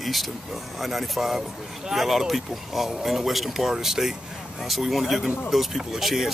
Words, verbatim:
Eastern uh, I ninety-five. We got a lot of people uh, in the western part of the state, uh, so we want to give them those people a chance.